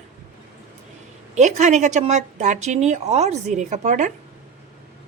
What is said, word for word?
एक खाने का चम्मच दालचीनी और ज़ीरे का पाउडर,